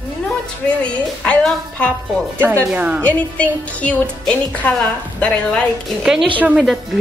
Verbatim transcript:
Not really. I love purple. Just that anything cute, any color that I like. In Can you show me that green?